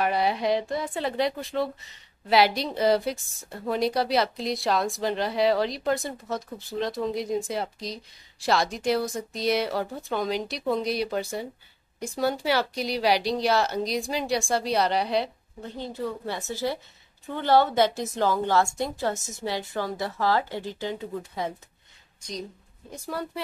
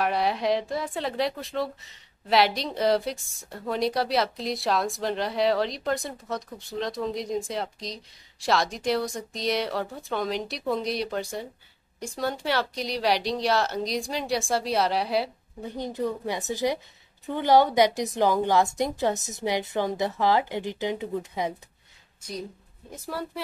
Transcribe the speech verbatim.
आया है, तो ऐसा लग रहा है कुछ लोग वेडिंग फिक्स होने का भी आपके लिए चांस बन रहा है। और ये पर्सन बहुत खूबसूरत होंगे जिनसे आपकी शादी तय हो सकती है और बहुत रोमांटिक होंगे ये पर्सन। इस मंथ में आपके लिए वेडिंग या एंगेजमेंट जैसा भी आ रहा है। वहीं जो मैसेज है, true love that is long lasting, choices made from the heart, A return to good health. जी, इस मंथ में